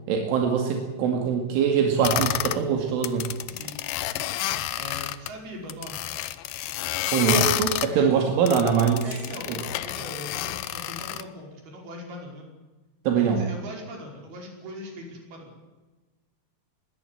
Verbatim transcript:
É, quando você come com queijo, ele suaviza, fica tão gostoso. É, sabia, banana. Conheço. É porque eu não gosto de banana, mas... Tipo, eu não gosto de banana. Também não. Eu gosto de banana, eu não gosto de coisas feitas com banana.